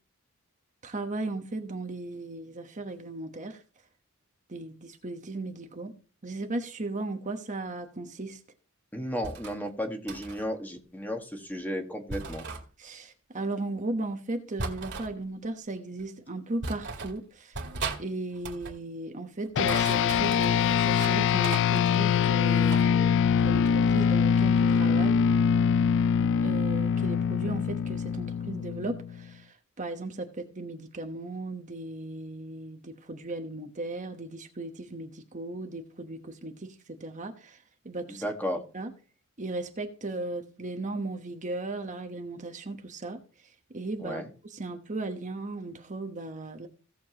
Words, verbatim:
travaille en fait dans les affaires réglementaires des dispositifs médicaux. Je ne sais pas si tu vois en quoi ça consiste. Non, non, non, pas du tout. J'ignore, j'ignore ce sujet complètement. Alors en gros, bah, en fait, euh, les affaires réglementaires, ça existe un peu partout. Et en fait, euh, c'est un peu euh, s'assurer que les produits que, que l'entreprise dans laquelle tu travailles, euh, que les produits en fait que cette entreprise développe, par exemple, ça peut être des médicaments, des, des produits alimentaires, des dispositifs médicaux, des produits cosmétiques, et cetera. Et bah, tous ces D'accord. produits-là, ils respectent euh, les normes en vigueur, la réglementation, tout ça. Et bah, en Ouais. gros, c'est un peu un lien entre bah,